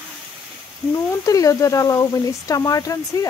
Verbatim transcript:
नून तो लियोदर अलाव वन टमाटरन सी